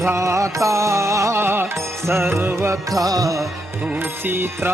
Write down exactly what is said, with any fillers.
धाता सर्वथा तुसी